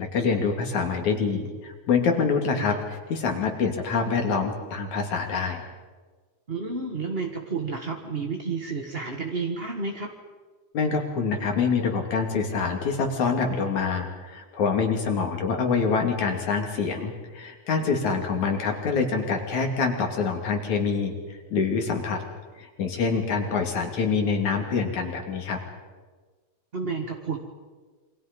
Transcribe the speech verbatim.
และก็เรียนรู้ภาษาใหม่ได้ดีเหมือนกับมนุษย์ล่ะครับที่สามารถเปลี่ยนสภาพแวดล้อมตามภาษาได้อืมแล้วแมงกะพรุนล่ะครับมีวิธีสื่อสารกันเองบ้างไหมครับแมงกะพรุนนะครับไม่มีระบบการสื่อสารที่ซับซ้อนแบบโลมาเพราะว่าไม่มีสมองหรือว่าอวัยวะในการสร้างเสียงการสื่อสารของมันครับก็เลยจำกัดแค่การตอบสนองทางเคมีหรือสัมผัสอย่างเช่นการปล่อยสารเคมีในน้ำเตือนกันแบบนี้ครับถ้าแมงกะพรุน